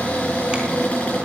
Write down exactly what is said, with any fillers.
(no speech)